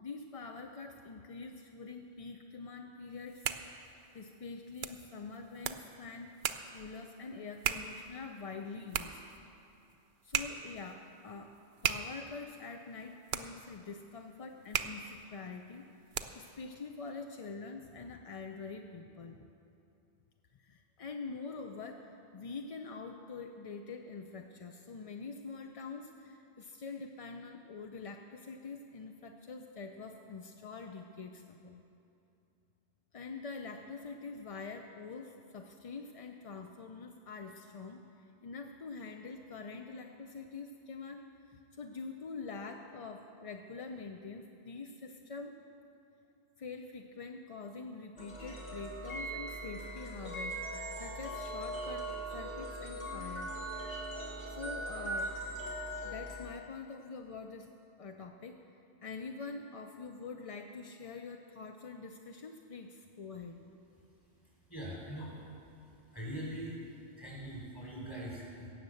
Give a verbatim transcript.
These power cuts increase during peak demand periods, especially in summer when fan, coolers, and air conditioners are widely used. So, yeah, uh, power cuts at night cause discomfort and insecurity, especially for the children and elderly people. And moreover, weak and outdated infrastructure. So many small towns still depend on old electricity infrastructures that was installed decades ago. And the electricity wire poles, substations, and transformers are strong enough to handle current electricity demand. So due to lack of regular maintenance, these systems fail frequent, causing repeated breakdowns and safety hazards such as short circuits and fire. So uh, that's my point of view about this uh, topic. Anyone of you would like to share your thoughts and discussions? Please go ahead. Yeah, you know, I really thank you for you guys